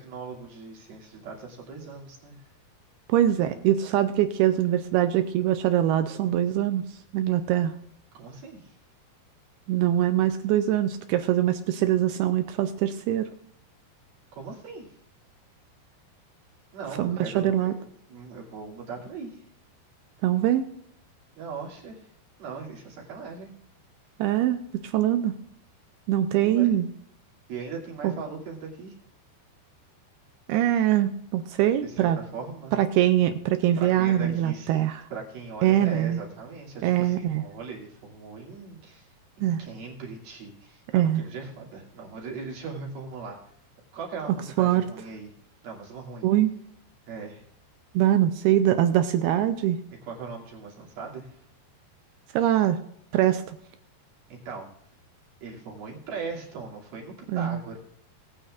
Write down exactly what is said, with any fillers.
tecnólogo de ciência de dados é só dois anos, né? Pois é, e tu sabe que aqui as universidades aqui, o bacharelado são dois anos na Inglaterra. Como assim? Não é mais que dois anos. Se tu quer fazer uma especialização, aí tu faz o terceiro. Como assim? Não, só um bacharelado. Eu vou mudar pra aí. Então vem. Não, oxe. Não, isso é sacanagem. É, tô te falando. Não tem... E ainda tem mais valor que esse daqui. É, não sei, para para quem, para quem vê a Inglaterra. Para quem olha, é, é né? Exatamente. É, é. Tipo assim, olha, ele formou em, em é. Cambridge. É. Não, Cambridge é foda. Não, deixa eu reformular. Qual que é a Oxford ruim aí? Não, mas uma ruim. Ruim? É. Bah, não sei, as da cidade? E qual que é o nome de uma, você não sabe? Sei lá, Preston. Então, ele formou em Preston, não foi no Pitágoras. É.